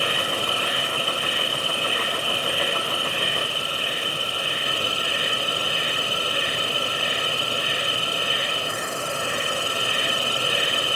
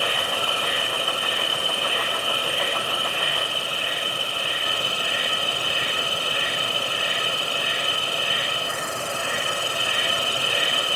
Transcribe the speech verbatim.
(no speech)